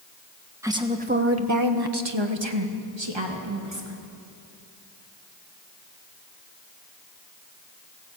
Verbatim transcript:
I shall look forward very much to your return, she added in a whisper.